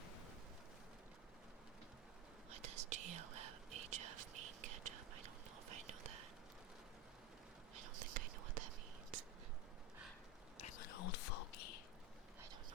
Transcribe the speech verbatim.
What does G L H F mean, ketchup? I don't know if I know that. I don't think I know what that means. I'm an old fogey. I don't